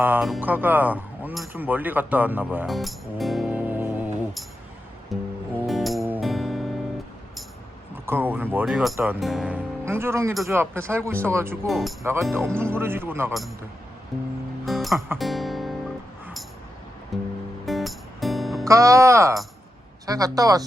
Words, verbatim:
아, 루카가 오늘 좀 멀리 갔다 왔나봐요. 오, 오, 루카가 오늘 멀리 갔다 왔네. 홍조롱이도 저 앞에 살고 있어가지고 나갈 때 엄청 소리 지르고 나가는데. 루카, 잘 갔다 왔어?